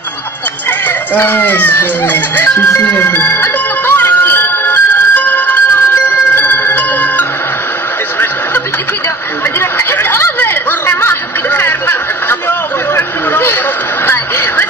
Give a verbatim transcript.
Ay, sí, sí, sí. كده بعدين انت اوفر ما كده خير ما